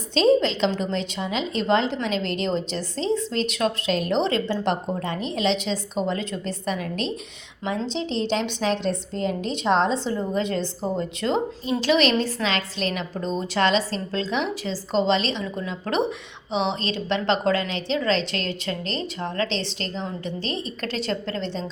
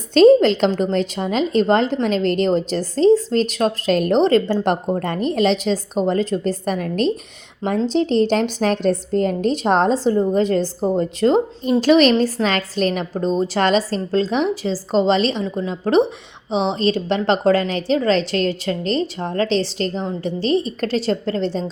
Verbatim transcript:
నమస్తే, welcome to my channel. ఇవాళ మన వీడియో వచ్చేసి స్వీట్ షాప్ స్టైల్లో రిబ్బన్ పకోడాని ఎలా చేసుకోవాలో చూపిస్తానండి. మంచి టీ టైం స్నాక్ రెసిపీ అండి, చాలా సులువుగా చేసుకోవచ్చు. ఇంట్లో ఏమీ స్నాక్స్ లేనప్పుడు చాలా సింపుల్గా చేసుకోవాలి అనుకున్నప్పుడు ఈ రిబ్బన్ పకోడాని అయితే ట్రై చేయొచ్చండి. చాలా టేస్టీగా ఉంటుంది. ఇక్కడ చెప్పిన విధంగా